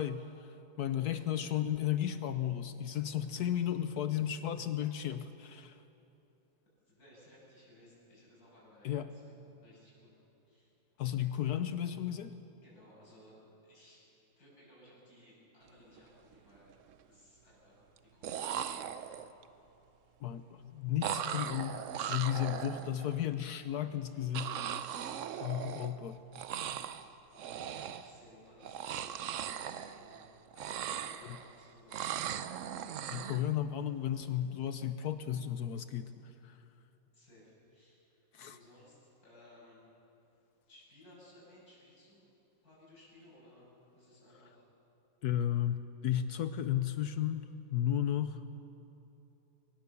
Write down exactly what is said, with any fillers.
Hey, mein Rechner ist schon im Energiesparmodus. Ich sitze noch zehn Minuten vor diesem schwarzen Bildschirm. Das wäre echt heftig gewesen. Ich hätte es auch einfach Ja. hergezogen. Richtig gut. Hast du die koreanische Version gesehen? Genau, also ich würde mir, glaube ich, auch die andere nicht angucken, weil es ist einfach die koreanische. Man, nichts von in, in dieser Wucht. Das war wie ein Schlag ins Gesicht. Unbrauchbar. Die Szenen waren absolut überragend. Die Koreaner haben Ahnung, wenn es um sowas wie Plot-Twist und sowas geht. Safe. Du sonst, ähm, Spiele hast du erwähnt? Spielst du ein paar Videospiele oder ist es einfach. Äh, ich zocke inzwischen nur noch